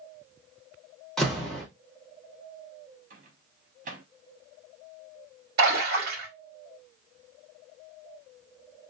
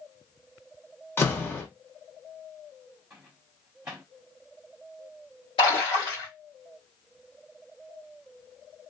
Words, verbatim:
(no speech)